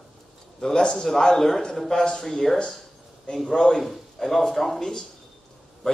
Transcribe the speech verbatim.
The lessons that I learned in the past three years in growing a lot of companies